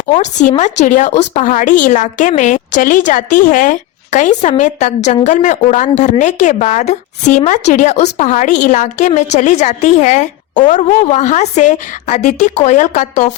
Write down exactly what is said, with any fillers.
और सीमा चिड़िया उस पहाड़ी इलाके में चली जाती है। कई समय तक जंगल में उड़ान भरने के बाद सीमा चिड़िया उस पहाड़ी इलाके में चली जाती है और वो वहाँ से अदिति कोयल का तोहफा